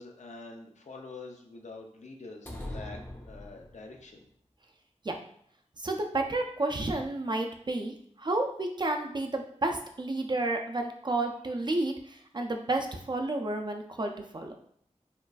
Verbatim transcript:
and followers without leaders lack uh, direction. Yeah. So the better question might be how we can be the best leader when called to lead and the best follower when called to follow.